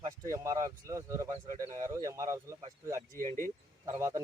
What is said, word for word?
first MR ఆఫీస్లో సూర్యభాస్కర్ రెడ్డి గారు MR ఆఫీస్లో ఫస్ట్ అర్జీ చేయండి, తర్వాత